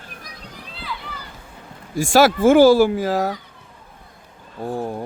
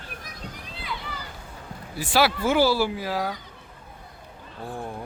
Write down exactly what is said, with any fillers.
İshak vur oğlum ya. Oo.